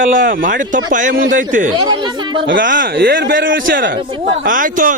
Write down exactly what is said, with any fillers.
ಅಲ್ಲ ಮಾಡಿ ತಪ್ಪ ಆಯ ಮುಂದೈತಿ ಆಗ ಏನ್ ಬೇರೆ ವಿಷಯ ಆಯ್ತು.